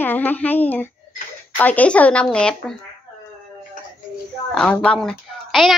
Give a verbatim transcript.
hay hay coi kỹ sư nông nghiệp rồi vong nè. Ê nè